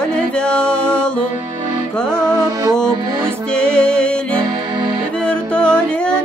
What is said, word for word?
Вяло, как опустели вертолет.